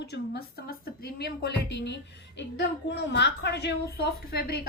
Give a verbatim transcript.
મસ્ત મસ્ત પ્રીમિયમ ક્વોલિટીની એકદમ કૂણું માખણ જેવું સોફ્ટ ફેબ્રિક